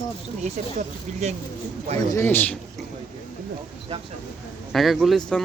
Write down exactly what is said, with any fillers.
Esepkörtük bilgen. Aka Guliston